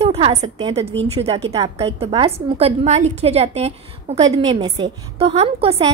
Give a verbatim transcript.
उठा सकते हैं तदवीन शुदा किताब का इक्तबास, मुकदमा लिखे जाते हैं मुकदमे में से, तो हम कोसैन